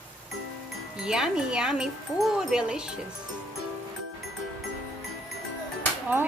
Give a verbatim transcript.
Yummy, yummy food, delicious.